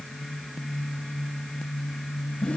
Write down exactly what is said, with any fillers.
(no speech)